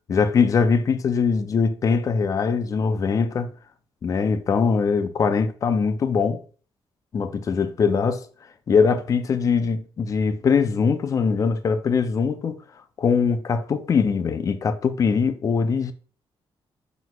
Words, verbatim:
Já, pi- já vi pizza de, de oitenta reais, de noventa, né? Então, é, quarenta tá muito bom. Uma pizza de oito pedaços. E era pizza de, de, de presunto, se não me engano, acho que era presunto com catupiry, velho. E catupiry original.